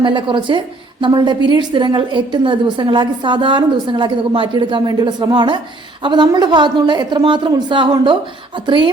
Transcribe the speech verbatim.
നല്ല കുറച്ച് നമ്മളുടെ പീരീഡ്സ് ദിനങ്ങൾ എത്തുന്ന ദിവസങ്ങളാക്കി സാധാരണ ദിവസങ്ങളാക്കി നമുക്ക് മാറ്റിയെടുക്കാൻ വേണ്ടിയുള്ള ശ്രമമാണ്. അപ്പോൾ നമ്മുടെ ഭാഗത്തുനിന്നുള്ള എത്രമാത്രം ഉത്സാഹമുണ്ടോ അത്രയും